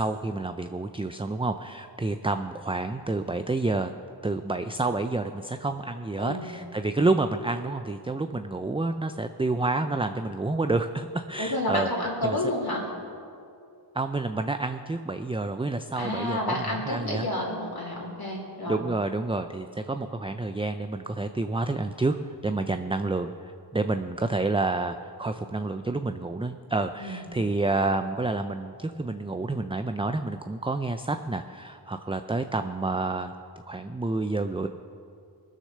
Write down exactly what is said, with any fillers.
sau khi mình làm việc buổi chiều xong đúng không? Thì tầm khoảng từ bảy tới giờ, từ bảy sau bảy giờ thì mình sẽ không ăn gì hết. Tại vì cái lúc mà mình ăn đúng không thì trong lúc mình ngủ á, nó sẽ tiêu hóa, nó làm cho mình ngủ không có được. Ủa, vậy là bạn Ờ, không ăn thì mình tối sẽ luôn hả? không, mình là mình đã ăn trước bảy giờ rồi, có nghĩa là sau bảy giờ À, tối bạn mình không ăn có trước ăn gì bảy hết. giờ, đúng hông? À, ô kê, rồi. Đúng rồi, đúng rồi, thì sẽ có một cái khoảng thời gian để mình có thể tiêu hóa thức ăn trước, để mà dành năng lượng, để mình có thể là khôi phục năng lượng cho lúc mình ngủ nữa. Ờ, Ừm. thì, à, với lại là mình trước khi mình ngủ thì mình nãy mình nói đó, mình cũng có nghe sách nè, hoặc là tới tầm, ờ, khoảng mười giờ rưỡi